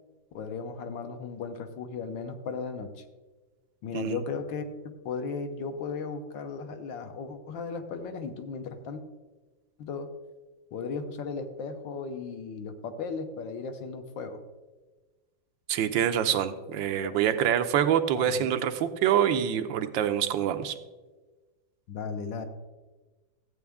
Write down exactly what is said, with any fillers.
Podríamos armarnos un buen refugio, al menos para la noche. Mira, yo Mm, creo que podría, yo podría buscar las las hojas de las palmeras y tú, mientras tanto, podrías usar el espejo y los papeles para ir haciendo un fuego. sí, tienes razón. Eh, voy a crear el fuego, tú ve haciendo el refugio y ahorita vemos cómo vamos. Dale, dale.